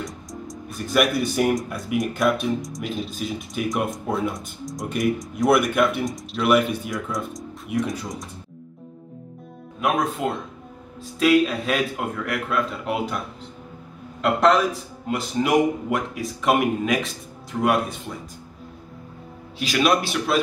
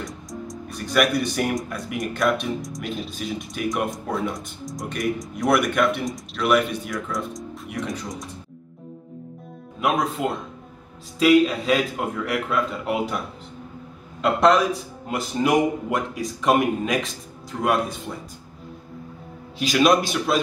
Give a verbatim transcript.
It's exactly the same as being a captain making a decision to take off or not. Okay, you are the captain, your life is the aircraft, you control it. Number four, stay ahead of your aircraft at all times. A pilot must know what is coming next throughout his flight. He should not be surprised